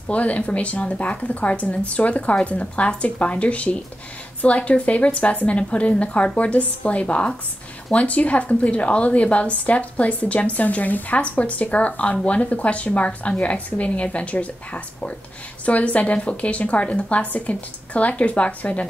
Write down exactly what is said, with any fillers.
Explore the information on the back of the cards and then store the cards in the plastic binder sheet. Select your favorite specimen and put it in the cardboard display box. Once you have completed all of the above steps, place the Gemstone Journey passport sticker on one of the question marks on your Excavating Adventures passport. Store this identification card in the plastic collector's box to identify